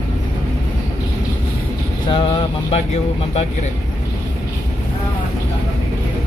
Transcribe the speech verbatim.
Sa Mambagyo, Mambagyo rin.